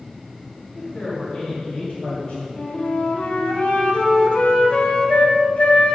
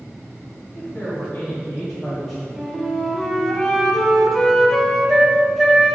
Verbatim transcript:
If there were any gauge by which